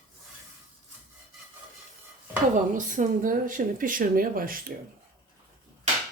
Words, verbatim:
Tavam ısındı. Şimdi pişirmeye başlıyorum.